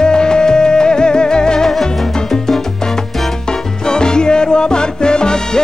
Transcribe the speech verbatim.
Yo quiero amarte más que